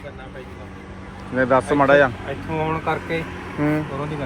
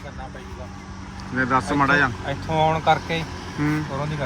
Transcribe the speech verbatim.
ਦੱਸਣਾ ਪਈ ਲੈ ਦੱਸ ਮਾੜਾ ਜਾ ਇੱਥੋਂ ਆਉਣ ਕਰਕੇ ਹੂੰ